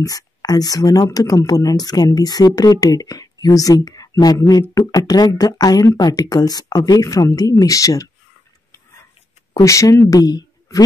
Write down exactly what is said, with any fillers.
as one of the components can be separated using magnet to attract the iron particles away from the mixture. Question B.